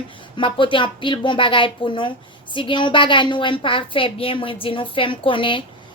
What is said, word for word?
m'a porté en pile bon bagay pour nous. Si gen on bagay nous aime pas faire bien, moi dis nous fais me connaître.